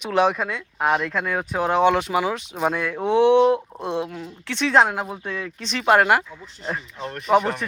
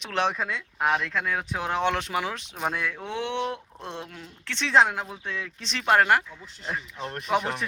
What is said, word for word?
চুলা ওখানে, আর এখানে হচ্ছে ওরা অলস মানুষ, মানে ও কিছুই জানে না বলতে, কিছুই পারে না অবশ্যই।